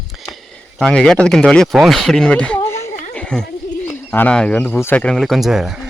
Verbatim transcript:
நாங்கள் கேட்டதுக்கு இந்த வழியாக போங்க அப்படின்னு போட்டு. ஆனால் இது வந்து புதுசாக இருக்கிறவங்களுக்கு கொஞ்சம்